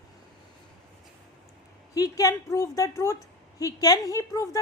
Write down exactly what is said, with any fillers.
He can prove the truth. He can he prove the